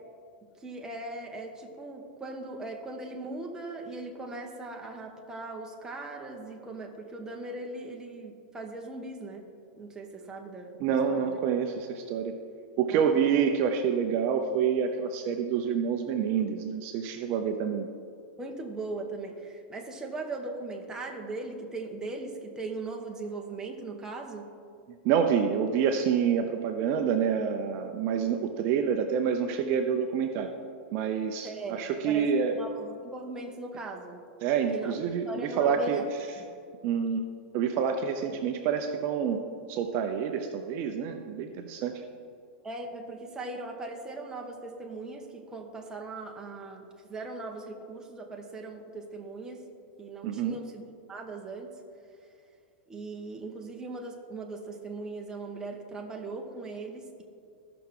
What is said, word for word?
Que é, é tipo quando, é quando ele muda e ele começa a raptar os caras e come... porque o Dahmer ele, ele fazia zumbis, né? Não sei se você sabe da. Não, não conheço essa história. O que eu vi, que eu achei legal, foi aquela série dos Irmãos Menendez. Não sei se você chegou a ver também. Muito boa também. Mas você chegou a ver o documentário dele, que tem, deles, que tem um novo desenvolvimento, no caso? Não vi. Eu vi, assim, a propaganda, né, mas o trailer até, mas não cheguei a ver o documentário. Mas é, acho que... É... novos desenvolvimentos, no caso. É, inclusive, eu ouvi falar que... Hum, eu ouvi falar que recentemente parece que vão soltar eles, talvez, né? Bem interessante. É, porque saíram, apareceram novas testemunhas que passaram a, a fizeram novos recursos, apareceram testemunhas que não uhum. tinham sido usadas antes. E, inclusive, uma das, uma das testemunhas é uma mulher que trabalhou com eles